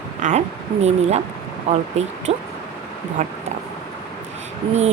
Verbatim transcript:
আর নিয়ে নিলাম অল্প একটু ভর্তা, নিয়ে